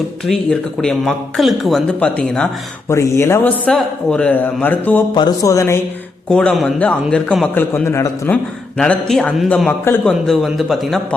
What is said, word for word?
சுற்றி இருக்கக்கூடிய மக்களுக்கு வந்து பார்த்தீங்கன்னா ஒரு இலவச ஒரு மருத்துவ பரிசோதனை கூடம் வந்து அங்கே இருக்க மக்களுக்கு வந்து நடத்தணும். நடத்தி அந்த மக்களுக்கு வந்து வந்து பார்த்தீங்கன்னா